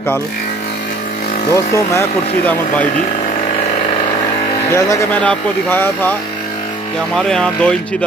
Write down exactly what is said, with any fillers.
कल दोस्तों मैं खुर्शीद अहमद भाई जी, जैसा कि मैंने आपको दिखाया था कि हमारे यहाँ दो इंची